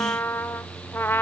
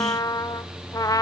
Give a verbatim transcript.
(no speech)